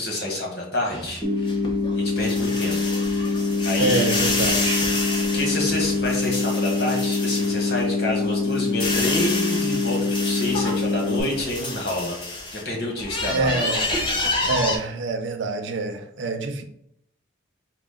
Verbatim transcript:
Você sai sábado à tarde, a gente perde muito tempo. Aí, é verdade. Porque se você vai sair sábado à tarde, assim, você sai de casa umas duas e meia, três, e volta de seis, sete horas da noite, aí não dá aula. Já perdeu o dia de trabalho. É, é, é verdade, é, é difícil.